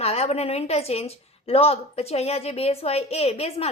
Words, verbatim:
આવે. આપણને નો interchange log પછી અહીંયા જે બેઝ હોય એ બેઝમાં